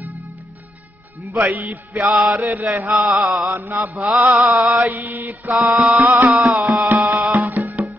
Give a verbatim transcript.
भई प्यार रहा न भाई का,